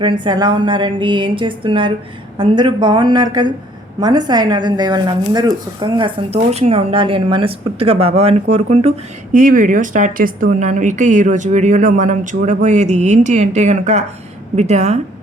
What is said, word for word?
Friends ఎలా ఉన్నారండి? ఏం చేస్తున్నారు? అందరూ బాగున్నారు కదా? మన సాయినాథుని దయ వలన అందరూ సుఖంగా సంతోషంగా ఉండాలి అని మనస్ఫూర్తిగా బాబావారిని కోరుకుంటూ ఈ వీడియో స్టార్ట్ చేస్తూ ఉన్నాను. ఇక ఈరోజు వీడియోలో మనం చూడబోయేది ఏంటి అంటే కనుక, బిడ్డ